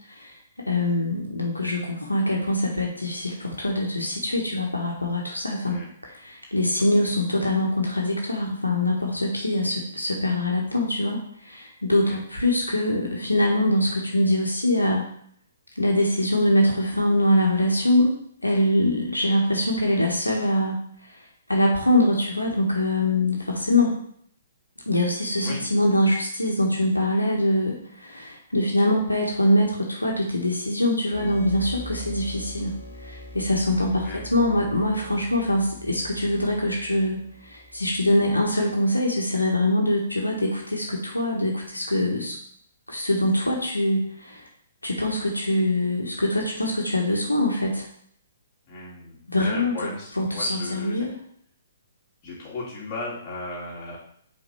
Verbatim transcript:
Hem, donc je comprends à quel point ça peut être difficile pour toi de te situer, tu vois, par rapport à tout ça. Enfin, les signaux sont totalement contradictoires. Enfin, n'importe qui se, se perdrait là-dedans, tu vois. D'autant plus que, finalement, dans ce que tu me dis aussi, la décision de mettre fin ou non à la relation, elle, j'ai l'impression qu'elle est la seule à, à la prendre, tu vois. Donc, euh, forcément, il y a aussi ce sentiment d'injustice dont tu me parlais, de, de finalement pas être maître, toi, de tes décisions, tu vois. Donc, bien sûr que c'est difficile. Et ça s'entend parfaitement. Moi, moi franchement, est-ce que tu voudrais que je te... Si je te donnais un seul conseil, ce serait vraiment de, tu vois, d'écouter ce que toi, d'écouter ce que, ce dont toi tu, tu penses que tu, ce que toi tu penses que tu as besoin en fait. Mmh. Vraiment, euh, ouais, pour te sentir mieux. J'ai trop du mal à,